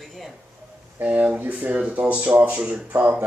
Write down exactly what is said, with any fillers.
And you figure that those two officers are probably